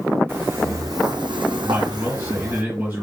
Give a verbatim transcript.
I will say that it was